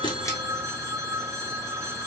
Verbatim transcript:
(no speech)